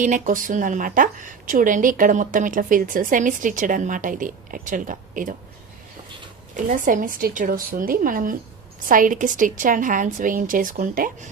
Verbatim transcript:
Neck వస్తుంది అనమాట. చూడండి ఇక్కడ మొత్తం ఇట్లా ఫిల్స్ సెమీ స్టిచ్డ్ అనమాట. ఇది యాక్చువల్గా ఇదో ఇలా సెమీ స్టిచ్డ్ వస్తుంది. మనం సైడ్కి స్టిచ్ అండ్ హ్యాండ్స్ వేయించేసుకుంటే